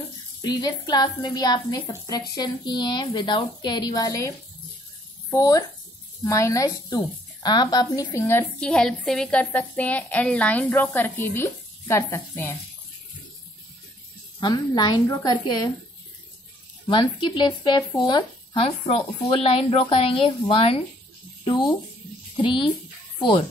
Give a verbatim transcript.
Previous class में भी आपने सब्ट्रैक्शन किए हैं विदाउट कैरी वाले। फोर माइनस टू आप अपनी फिंगर्स की हेल्प से भी कर सकते हैं एंड लाइन ड्रॉ करके भी कर सकते हैं। हम लाइन ड्रॉ करके वंस की प्लेस पे फोर, हम फोर लाइन ड्रॉ करेंगे। One two three four.